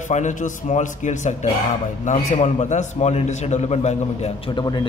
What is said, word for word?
Finance to small scale sector. हाँ भाई, नाम से मालूम पड़ता है, small industrial development bank of India, छोटे मोटे